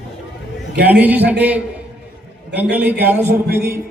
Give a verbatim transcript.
ਗਿਆਨੀ ਜੀ ਸਾਡੇ ਦੰਗਲ ਲਈ ਗਿਆਰਾਂ ਸੌ ਰੁਪਏ ਦੀ